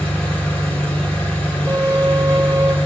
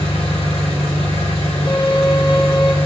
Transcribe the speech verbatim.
(no speech)